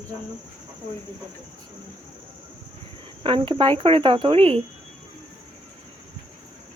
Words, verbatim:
জন্য ওই দিকে যাচ্ছি। আনকে বাই করে দাও তোরি।